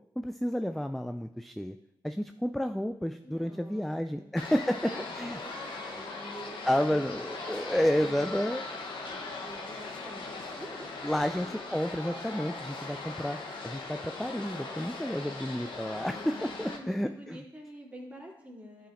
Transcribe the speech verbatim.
Não precisa levar a mala muito cheia. A gente compra roupas durante a viagem. Ah, mas é, exata lá a gente compra, exatamente, a gente vai comprar a gente vai pra Paris, deve ter muita loja bonita lá. Bonita e bem baratinha, né.